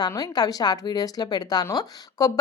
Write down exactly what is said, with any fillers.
ఇంకా అవి షార్ట్ వీడియోస్లో పెడతాను. కొబ్బరి